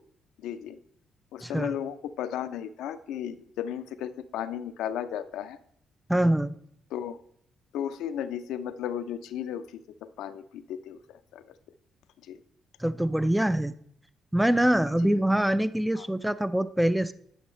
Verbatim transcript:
जी, जी। उस अच्छा। समय लोगों को पता नहीं था कि जमीन से कैसे पानी निकाला जाता है। हाँ हाँ। तो तो उसी नदी से, मतलब वो जो झील है उसी से सब पानी पीते थे, उस सागर से। जी। तब तो बढ़िया है। मैं ना जी। अभी वहां आने के लिए सोचा था बहुत पहले से।